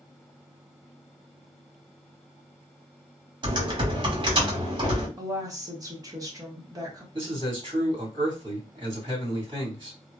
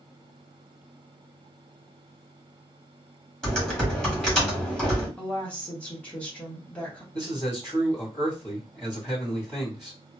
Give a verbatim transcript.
"Alas," said Sir Tristram, "that This is as true of earthly as of heavenly things.